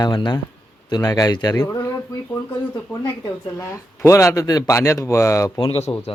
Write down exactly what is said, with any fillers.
काय म्हणणार तुला काय विचारी फोन करू फोन नाही उचलला फोन आता ते पाण्यात फोन कसं उचल